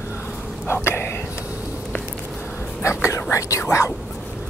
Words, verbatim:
Okay. I'm gonna write you out.